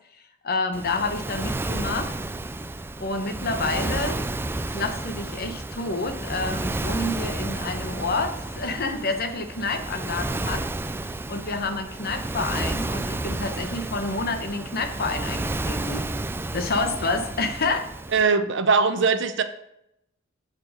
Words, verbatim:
Ähm, da habe ich dann mitgemacht und mittlerweile lachst du dich echt tot. Ähm, ich wohne hier in einem Ort, der sehr viele Kneipanlagen hat und wir haben einen Kneippverein und ich bin tatsächlich vor 'nem Monat in den Kneippverein eingetreten. Du schaust was. Äh, warum sollte ich da